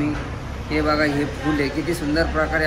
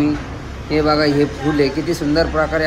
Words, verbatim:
हे बघा हे फूल आहे किती सुंदर प्रकारे